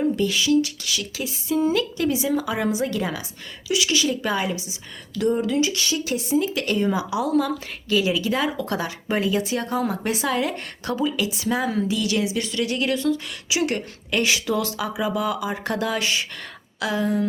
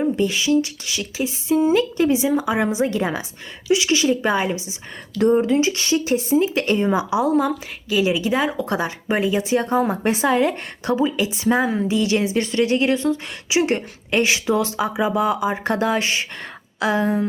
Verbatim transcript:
Beşinci kişi kesinlikle bizim aramıza giremez. Üç kişilik bir ailemiz. Dördüncü kişi kesinlikle evime almam. Gelir gider o kadar. Böyle yatıya kalmak vesaire kabul etmem diyeceğiniz bir sürece giriyorsunuz. Çünkü eş, dost, akraba, arkadaş, ıı,